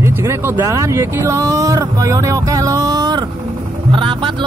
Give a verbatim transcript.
Ini jenenge kondangan ya iki lur, koyone oke lur. Rapat lur.